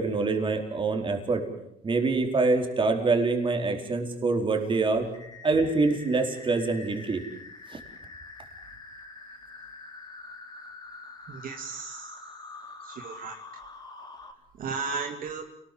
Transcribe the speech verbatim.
acknowledge my own effort. Maybe if I start valuing my actions for what they are, I will feel less stressed and guilty. Yes, you're right. And uh,